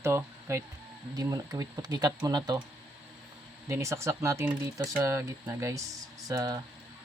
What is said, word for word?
to, kahit di mo kahit gikat mo na to, then isaksak natin dito sa gitna guys, sa